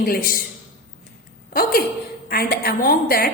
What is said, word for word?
English. Okay, and among that